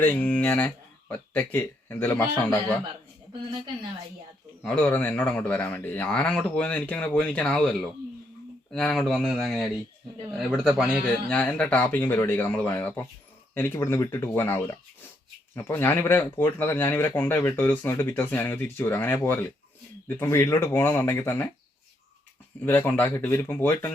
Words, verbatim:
ഇങ്ങനെ ഒറ്റയ്ക്ക് എന്തെങ്കിലും ഭക്ഷണം ഉണ്ടാക്കുക. അവിടെ പറയുന്നത് എന്നോട് അങ്ങോട്ട് വരാൻ വേണ്ടി. ഞാൻ അങ്ങോട്ട് പോയത് എനിക്കങ്ങനെ പോയി നിൽക്കാനാവുമല്ലോ. ഞാൻ അങ്ങോട്ട് വന്ന് നിന്നാൽ എങ്ങനെയാടി? ഇവിടുത്തെ പണിയൊക്കെ ഞാൻ എൻ്റെ ടാപ്പിങ്ങും പരിപാടിയൊക്കെ നമ്മൾ പണിയത്. അപ്പോൾ എനിക്ക് ഇവിടുന്ന് വിട്ടിട്ട് പോകാനാവില്ല. അപ്പോൾ ഞാനിവരെ പോയിട്ടുണ്ടെങ്കിൽ ഞാനിവരെ കൊണ്ടുപോയി വിട്ട് ഒരു ദിവസം തൊട്ട് പിറ്റേ ദിവസം ഞാനിങ്ങനെ തിരിച്ചു വരും. അങ്ങനെ പോരല്ലേ. ഇതിപ്പം വീട്ടിലോട്ട് പോകണമെന്നുണ്ടെങ്കിൽ തന്നെ ഇവരെ കൊണ്ടാക്കിയിട്ട് ഇവരിപ്പം പോയിട്ട്